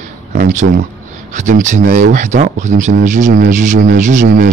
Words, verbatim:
هانتوما خدمت هنايا وحده وخدمت هنا جوج وهنا جوج وهنا جوج وهنا